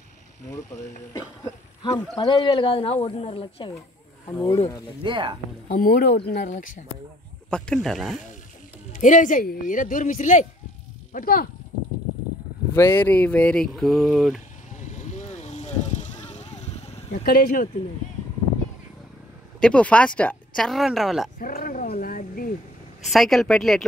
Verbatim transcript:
మూడు పదహైదు వేలు పదహైదు వేలు కాదు నా ఒకటిన్నర లక్ష ఆ మూడు ఆ మూడు ఒకటిన్నర లక్ష పక్కంటారా ఇరవై ఇరవై దూరం మిస్త్రీలే పట్టుకో వెరీ వెరీ గుడ్ ఎక్కడ వేసినా వస్తుంది టిప్పు ఫాస్ట్ చర్రని రావాలా చర్రని రావాలా అది సైకిల్ పెట్లే